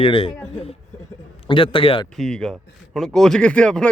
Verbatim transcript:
ਜਿਹੜੇ ਜਿੱਤ ਗਿਆ ਠੀਕ ਆ ਹੁਣ ਕੋਚ ਕਿੱਥੇ ਆਪਣਾ